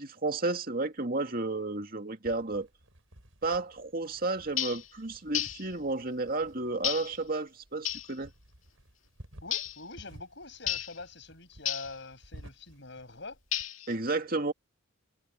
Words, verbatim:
française, c'est vrai que moi je je regarde pas trop ça, j'aime plus les films en général de Alain Chabat, je sais pas si tu connais. Oui, oui, oui, j'aime beaucoup aussi Alain Chabat, c'est celui qui a fait le film Re. Exactement.